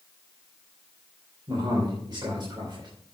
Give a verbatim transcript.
Muhammad is God's prophet.